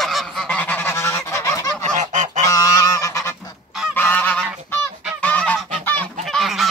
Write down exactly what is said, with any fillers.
(no speech)